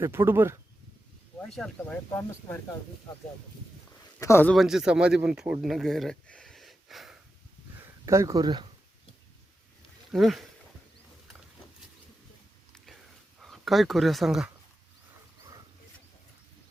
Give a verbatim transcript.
ते फुटभर व्हायचे आलता बाहेर कॉर्नर्स बाहेर काढून आत जातो. आजोबांची समाधी पण फोडणं गैर आहे. काय करूया? काय करूया सांगा?